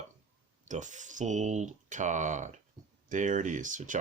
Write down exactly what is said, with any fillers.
the full card. There it is for